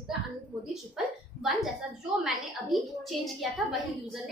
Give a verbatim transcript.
Anoop Modi triple one जैसा जो मैंने अभी चेंज किया था वही यूजर ने